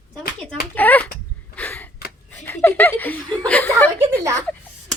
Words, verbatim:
ചവയ്ക്ക ചവയ്ക്ക ചവയ്ക്കുന്നില്ല